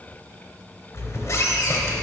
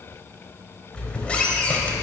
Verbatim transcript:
(no speech)